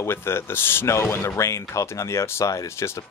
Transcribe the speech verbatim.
with the, the snow and the rain pelting on the outside. It's just a